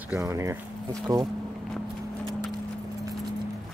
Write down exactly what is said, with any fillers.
going here. That's cool.